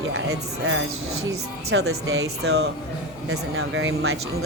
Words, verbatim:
Yeah, it's uh, she's till this day still doesn't know very much English.